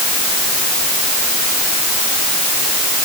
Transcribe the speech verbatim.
(no speech)